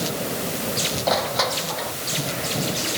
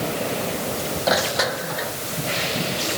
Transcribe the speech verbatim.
(no speech)